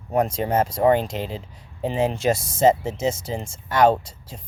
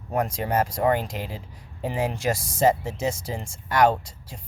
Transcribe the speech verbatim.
once your map is orientated, and then just set the distance out to